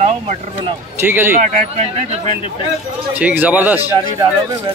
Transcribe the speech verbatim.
मटर बनाओ। ठीक है जी, अटैचमेंट है डिफरेंट डिफरेंट। ठीक, जबरदस्त।